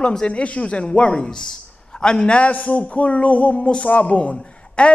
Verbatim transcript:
problems and issues and worries. الناس كلهم مصابون.